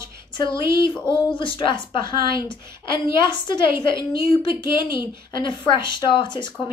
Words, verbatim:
to leave all the stress behind. And yesterday, that a new beginning and a fresh start is coming.